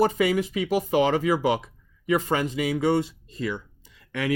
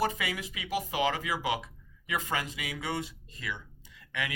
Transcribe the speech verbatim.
what famous people thought of your book, your friend's name goes here.